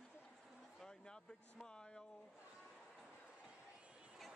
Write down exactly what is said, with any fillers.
All right, now big smile.